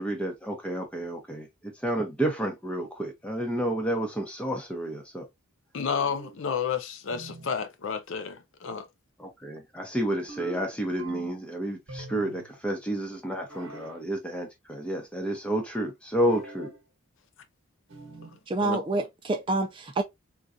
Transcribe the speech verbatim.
Read that. Okay, okay, okay. It sounded different real quick. I didn't know that was some sorcery or something. No, no, that's that's a fact right there. Uh, okay, I see what it say. I see what it means. Every spirit that confesses Jesus is not from God is the Antichrist. Yes, that is so true. So true. Jamal, where, can, um, I